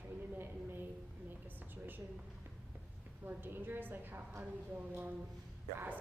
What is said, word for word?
in it and may make a situation more dangerous? Like how, how do we go along as